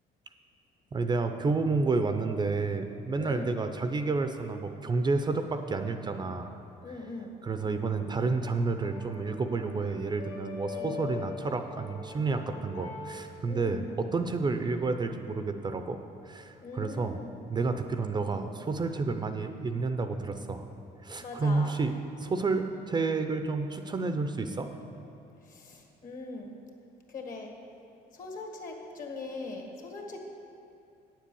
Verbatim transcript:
아니, 내가 교보문고에 왔는데 맨날 내가 자기계발서나 뭐 경제 서적밖에 안 읽잖아. 응, 응. 그래서 이번엔 다른 장르를 좀 읽어보려고 해. 예를 들면 뭐 소설이나 철학 아니면 심리학 같은 거. 근데 어떤 책을 읽어야 될지 모르겠더라고. 그래서 음, 내가 듣기로는 너가 소설책을 많이 읽는다고 들었어. 그럼 맞아. 혹시 소설책을 좀 추천해 줄 수 있어? 음, 그래. 소설책 중에, 소설책